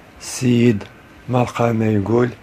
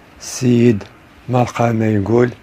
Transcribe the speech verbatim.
السيد نالقانا يقول: